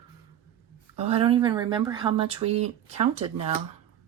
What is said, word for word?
Oh, I don't even remember how much we counted now.